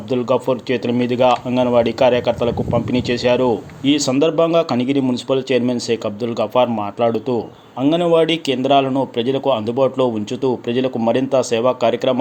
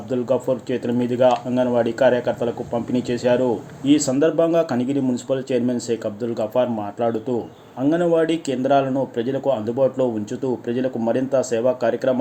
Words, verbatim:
అబ్దుల్ గఫూర్ చేతుల మీదుగా అంగన్వాడీ కార్యకర్తలకు పంపిణీ చేశారు. ఈ సందర్భంగా కనిగిరి మున్సిపల్ చైర్మన్ షేక్ అబ్దుల్ గఫార్ మాట్లాడుతూ అంగన్వాడీ కేంద్రాలను ప్రజలకు అందుబాటులో ఉంచుతూ ప్రజలకు మరింత సేవా కార్యక్రమాలు